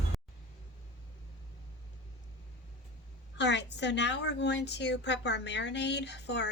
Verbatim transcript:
Alright, so now we're going to prep our marinade for our